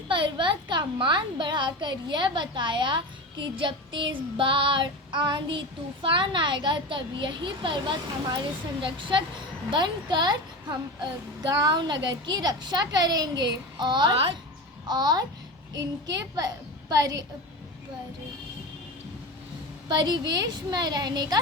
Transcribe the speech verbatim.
पर्वत का मान बढ़ाकर यह बताया कि जब तेज़ बाढ़, आंधी, तूफान आएगा तब यही पर्वत हमारे संरक्षक बनकर हम गांव नगर की रक्षा करेंगे और और इनके पर, पर, पर, परिवेश में रहने का